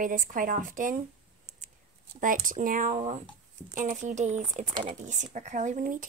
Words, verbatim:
this quite often, but now in a few days it's going to be super curly when we take